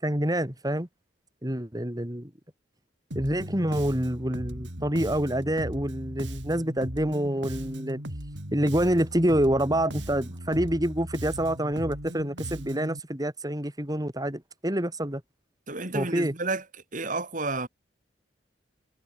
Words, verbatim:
كان جنان، فاهم؟ ال... ال... ال... الريتم وال... والطريقة والأداء والناس بتقدمه وال... الاجوان اللي بتيجي ورا بعض، انت فريق بيجيب جون في الدقيقة سبعة وثمانين وبيحتفل انه كسب، بيلاقي نفسه في الدقيقة تسعين جه في جون وتعادل. ايه اللي بيحصل ده؟ طب انت هو في ايه؟ بالنسبة لك ايه اقوى